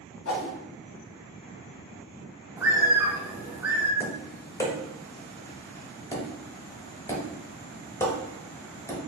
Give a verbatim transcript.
(no speech)